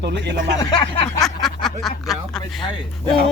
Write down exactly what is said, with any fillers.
ตัวเล็กเอราวัณเดี๋ยวไม่ใช่